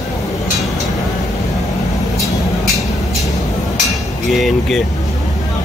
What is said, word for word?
ये इनके